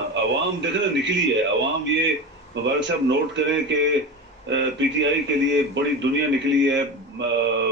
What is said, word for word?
अवाम देखे ना निकली है, अवाम ये मुबारक साहब नोट करें कि पीटीआई के लिए बड़ी दुनिया निकली है।